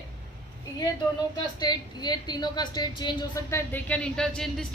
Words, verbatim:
ये दोनों का स्टेट, ये तीनों का स्टेट चेंज हो सकता है। They can interchange this